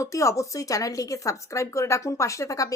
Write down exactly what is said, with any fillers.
অতি অবশ্যই চ্যানেলটিকে সাবস্ক্রাইব করে রাখুন, পাশে থাকা